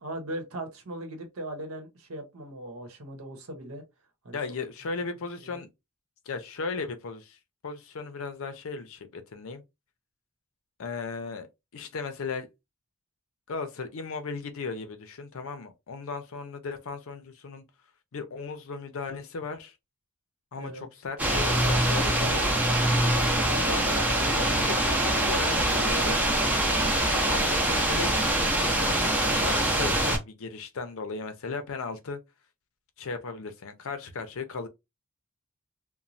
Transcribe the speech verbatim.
Ama böyle tartışmalı gidip de alenen şey yapmam o aşamada olsa bile. Hani Ya ye- sonuçta şöyle bir pozisyon ya şöyle bir pozisyon pozisyonu biraz daha şey şey betimleyeyim. Ee, işte mesela Galatasaray Immobile gidiyor gibi düşün, tamam mı? Ondan sonra defans oyuncusunun bir omuzla müdahalesi var ama çok evet. sert. Bir girişten dolayı mesela penaltı şey yapabilirsin. Yani karşı karşıya kalıp